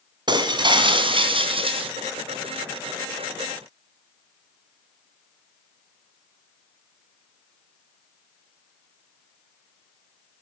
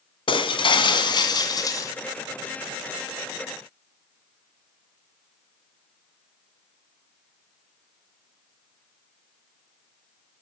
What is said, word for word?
(no speech)